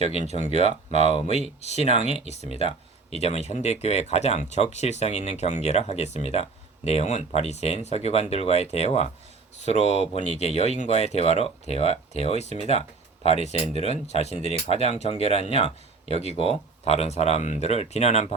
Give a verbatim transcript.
적인 종교와 마음의 신앙에 있습니다. 이 점은 현대교회의 가장 적실성 있는 경계라 하겠습니다. 내용은 바리새인 서기관들과의 대화와 수로보니게 여인과의 대화로 대화되어 있습니다. 바리새인들은 자신들이 가장 정결하냐 여기고 다른 사람들을 비난한